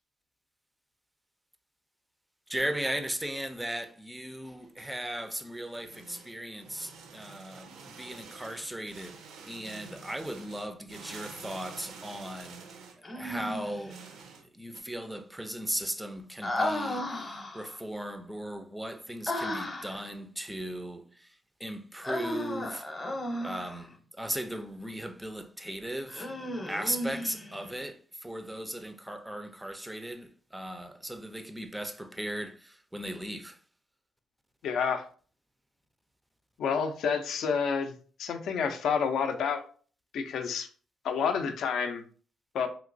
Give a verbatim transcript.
Jeremy, I understand that you have some real life experience uh, being incarcerated, and I would love to get your thoughts on how you feel the prison system can be reformed or what things can be done to improve, um, I'll say, the rehabilitative aspects of it for those that incar- are incarcerated, uh, so that they can be best prepared when they leave. Yeah. Well, that's uh, something I've thought a lot about because a lot of the time, well,